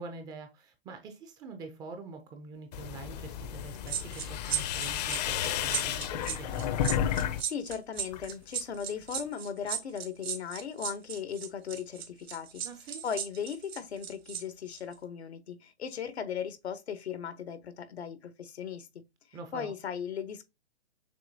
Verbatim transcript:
Buona idea. Ma esistono dei forum o community online per chiedere esperti che possono essere utili per questi quotidiani? Sì, certamente. Ci sono dei forum moderati da veterinari o anche educatori certificati. Ah sì? Poi verifica sempre chi gestisce la community e cerca delle risposte firmate dai, prota- dai professionisti. Lo Poi, farò. sai, le dis-